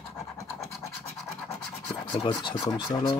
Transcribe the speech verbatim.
On va tout ça comme ça là.